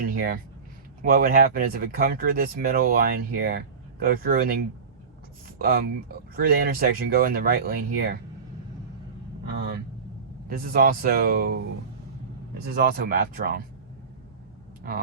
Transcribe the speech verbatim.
here. What would happen is if it comes through this middle line here, go through and then um, through the intersection, go in the right lane here. Um, this is also this is also mapped wrong.